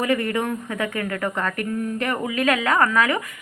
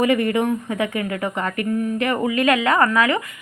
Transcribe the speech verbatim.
അതുപോലെ വീടും ഇതൊക്കെ ഉണ്ട് കേട്ടോ, കാട്ടിൻ്റെ ഉള്ളിലല്ല, എന്നാലും